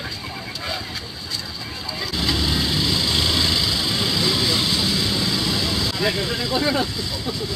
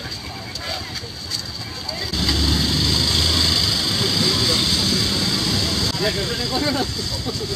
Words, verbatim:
Ya,